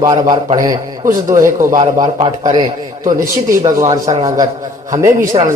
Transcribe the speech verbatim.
बार बार पढ़ें, उस दोहे को बार बार पाठ करें तो निश्चित ही भगवान शरणागत हमें भी शरण